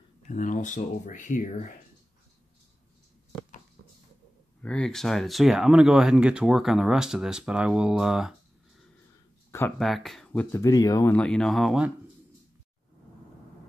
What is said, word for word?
And then also over here. Very excited. So yeah, I'm going to go ahead and get to work on the rest of this, but I will uh, cut back with the video and let you know how it went.